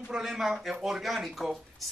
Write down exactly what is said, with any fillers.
un problema orgánico